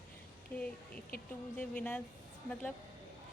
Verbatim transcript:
कि किट्टू मुझे बिना मतलब